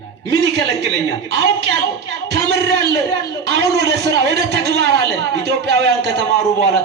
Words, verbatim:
ምን ይከለክለኛል አውቃለሁ ተምሬያለሁ አሁን ወደ ስራ ወደ ተግባር አለ ኢትዮጵያውያን ከተማሩ በኋላ